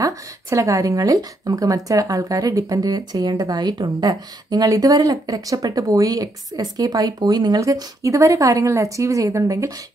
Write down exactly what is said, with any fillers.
ചില കാര്യങ്ങളിൽ നമുക്ക് മറ്റു ആൾക്കാരെ ഡിപ്പെൻഡ് ചെയ്യേണ്ടതായിട്ടുണ്ട്. നിങ്ങൾ ഇതുവരെ രക്ഷപ്പെട്ടു പോയി, എക്സ് എസ്കേപ്പ് ആയി പോയി, നിങ്ങൾക്ക് ഇതുവരെ കാര്യങ്ങളിൽ അച്ചീവ് ചെയ്തിട്ടുണ്ടെങ്കിൽ